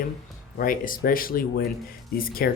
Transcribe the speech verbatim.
him, right? Especially when these characters